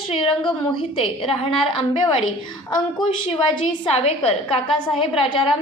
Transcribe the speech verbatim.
श्रीरंग मोहिते राहणार आंबेवाडी, अंकुश शिवाजी सावेकर, काकासाहेब राजाराम